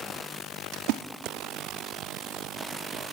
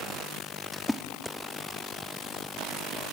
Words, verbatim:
(no speech)